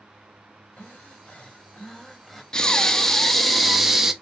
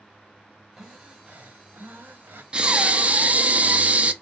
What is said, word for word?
(no speech)